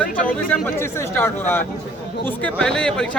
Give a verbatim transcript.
चौबीस एवं पच्चीस से स्टार्ट हो रहा है, उसके पहले ये परीक्षा